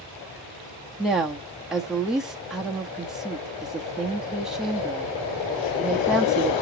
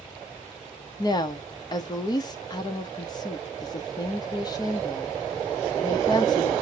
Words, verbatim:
Now, as the least atom of conceit is a thing to be ashamed of, may fancy